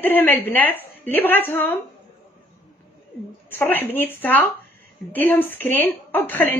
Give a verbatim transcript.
درهم البنات اللي بغاتهم تفرح بنيتها دير لهم سكرين او دخل